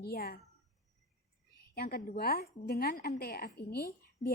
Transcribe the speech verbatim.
dia. Yang kedua, dengan M T E F ini